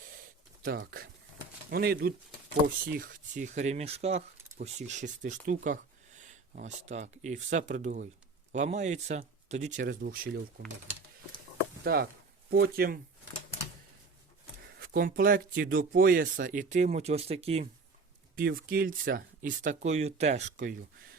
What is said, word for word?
Так, вони йдуть по всіх цих ремішках, по всіх шести штуках. Ось так. І все при дугою. Ламається, тоді через двохщільовку можна. Так, потім в комплекті до пояса йтимуть ось такі півкільця із такою тежкою.